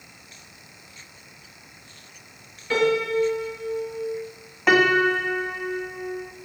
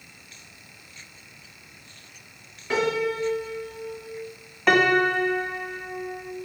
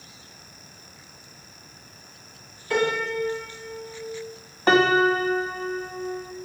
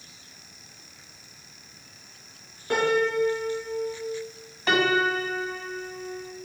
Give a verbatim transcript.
(no speech)